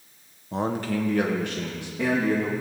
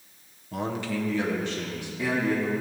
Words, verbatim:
On came the other machines, and the